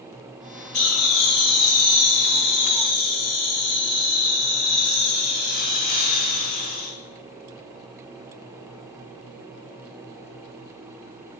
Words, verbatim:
(no speech)